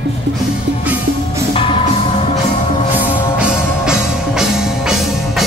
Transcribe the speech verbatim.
(no speech)